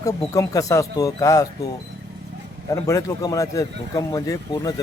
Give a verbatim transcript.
भूकंप कसा असतो, का असतो? कारण बरेच लोक म्हणायचे भूकंप म्हणजे पूर्ण